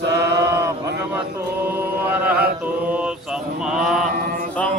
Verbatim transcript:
भगवतो अरहतो सम्मा